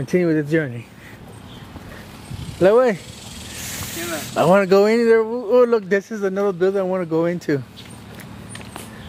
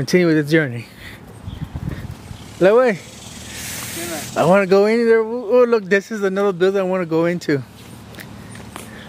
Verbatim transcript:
Continue with the journey. That way. I want to go in there. Oh, look, this is another building I want to go into.